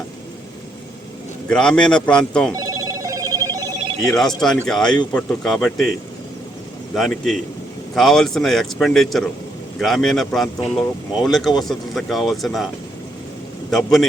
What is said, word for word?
గ్రామీణ ప్రాంతం ఈ రాష్ట్రానికి ఆయువు పట్టు కాబట్టి దానికి కావలసిన ఎక్స్పెండిచరు గ్రామీణ ప్రాంతంలో మౌలిక వసతులతో కావాల్సిన డబ్బుని